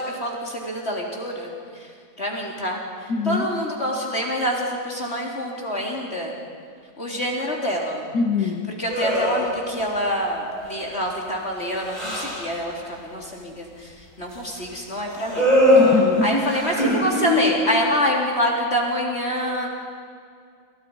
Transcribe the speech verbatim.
Eu falo que o segredo da leitura, pra mim, tá? Uhum. Todo mundo gosta de ler, mas às vezes a pessoa não encontrou ainda o gênero dela. Uhum. Porque eu tenho até uma amiga que ela, ela tentava ler, ela não conseguia. Ela ficava, nossa amiga, não consigo, isso não é pra mim. Uhum. Aí eu falei, mas o que você lê? Aí ela, ah, o Milagre da Manhã,